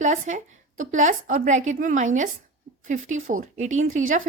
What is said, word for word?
plus है तो plus और ब्रैकेट में minus fifty four, eighteen three जा